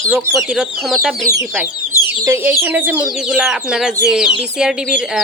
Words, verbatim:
রোগ প্রতিরোধ ক্ষমতা বৃদ্ধি পায়। তো এইখানে যে মুরগিগুলা আপনারা যে বিসিআরডিবির